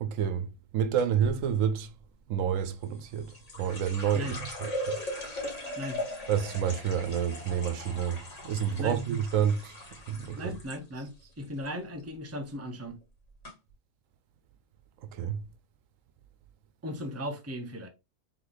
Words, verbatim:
Okay, mit deiner Hilfe wird Neues produziert. Neu, werden neue Hm. Nein, Das ist zum Beispiel eine Nähmaschine. Ist ein nein, Gebrauchsgegenstand. Okay, nein, nein, nein. Ich bin rein ein Gegenstand zum Anschauen okay. und zum Draufgehen vielleicht.